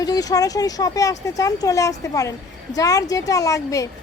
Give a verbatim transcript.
যদি সরাসরি শপে আসতে চান চলে আসতে পারেন, যার যেটা লাগবে